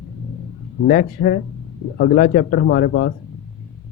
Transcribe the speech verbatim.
next है अगला chapter हमारे पास